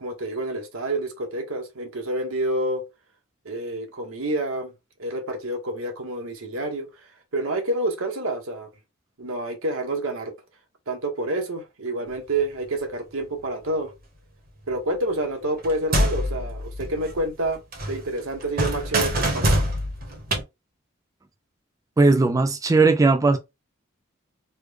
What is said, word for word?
como te digo, en el estadio, en discotecas, e incluso he vendido eh, comida, he repartido comida como domiciliario, pero no hay que rebuscársela, o sea, no hay que dejarnos ganar tanto por eso, igualmente hay que sacar tiempo para todo. Pero cuénteme, o sea, no todo puede ser malo, o sea, usted que me cuenta de interesante así de más chévere. Pues lo más chévere que me ha pasado,